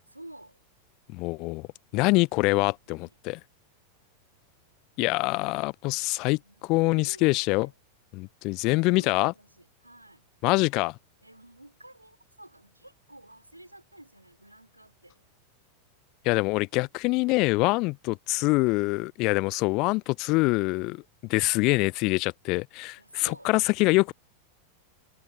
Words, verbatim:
もう、何これはって思って。いやー、もう最高に好きでしたよ。本当に全部見た？マジか。いやでも俺逆にね、ワンとツー、いやでもそう、ワンとツーですげえ熱入れちゃって、そっから先がよく